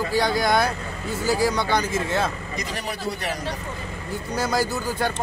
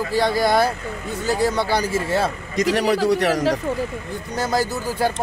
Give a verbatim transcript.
किया गया है, इसलिए कि मकान गिर गया। कितने मजदूर थे अंदर? इसमें मजदूर तो चार